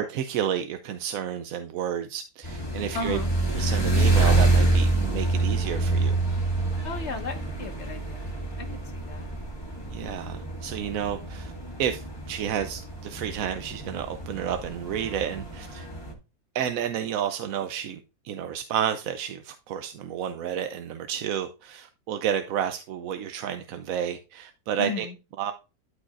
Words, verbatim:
articulate your concerns and words. And if you're able Uh-huh. to send an email, that might be make it easier for you. Oh, yeah, that could be a good idea. I could see that. Yeah. So you know, if she has the free time, she's gonna open it up and read it, and and and then you also know if she, you know, responds that she, of course, number one, read it, and number two, will get a grasp of what you're trying to convey. But I think Mhm. a lot